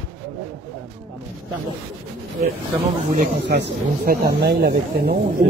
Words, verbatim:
Pardon. Comment vous voulez qu'on fasse? Vous me faites un mail avec les noms?